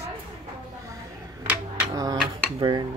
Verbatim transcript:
Uh, burn.